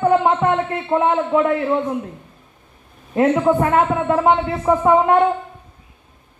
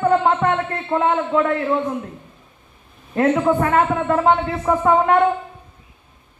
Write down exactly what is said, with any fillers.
మతాలకి కులాలకు కూడా ఈరోజు ఉంది. ఎందుకు సనాతన ధర్మాన్ని తీసుకొస్తా ఉన్నారు?